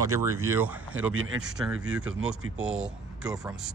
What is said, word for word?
I'll give a review. It'll be an interesting review because most people go from